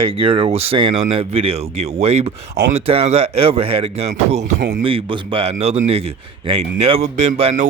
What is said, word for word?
Hey, Gary was saying on that video, get way. Only times I ever had a gun pulled on me was by another nigga. It ain't never been by no